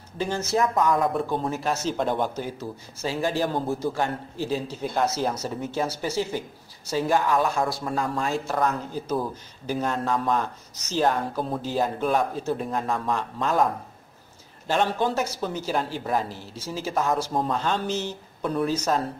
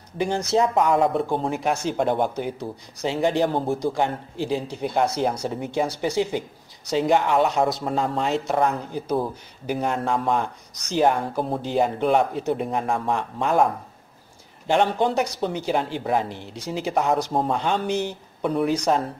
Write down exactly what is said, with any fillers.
Dengan siapa Allah berkomunikasi pada waktu itu, sehingga dia membutuhkan identifikasi yang sedemikian spesifik. Sehingga Allah harus menamai terang itu dengan nama siang, kemudian gelap itu dengan nama malam. Dalam konteks pemikiran Ibrani, di sini kita harus memahami penulisan